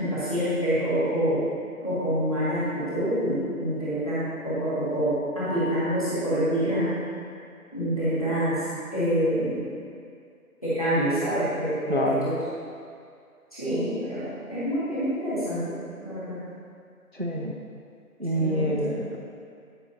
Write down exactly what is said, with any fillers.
paciente o o o con mala actitud, in intentas poco a poco aplicando psicología, intentas, em, que cambie, ¿sabes? Que tu Claro, actitud sí, pero es muy es muy interesante, la verdad. sí. Y, Sí, me gusta.